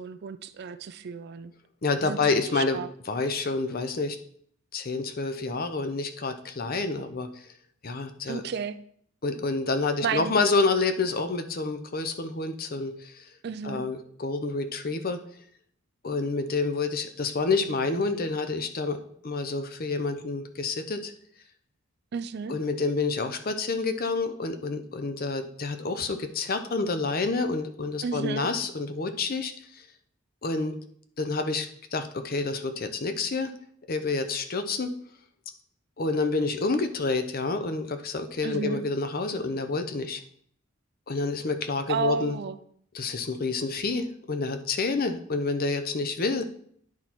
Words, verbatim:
Hund, äh, zu führen. Ja, Die sind dabei ich ziemlich meine, stark. war ich schon, weiß nicht, zehn, zwölf Jahre und nicht grad klein, aber ja, da Okay. und und dann hatte ich noch Mein mal so 'n Erlebnis auch mit so 'nem größeren Hund, so 'n, Mhm. äh, Golden Retriever. Und mit dem wollte ich das war nicht mein Hund, den hatte ich da mal so für jemanden gesittet. Und Mhm. mit dem bin ich auch spazieren gegangen und und und, äh, der hat auch so gezerrt an der Leine und und es war Mhm. nass und rutschig. Und dann habe ich gedacht: „Okay, das wird jetzt nix hier. Er will jetzt stürzen.“ Und dann bin ich umgedreht, ja, und habe gesagt: „Okay, dann gehen wir Mhm. wieder nach Hause.“ Und er wollte nicht. Und dann ist mir klar geworden, Oh. das ist 'n Riesenvieh und er hat Zähne. Und wenn der jetzt nicht will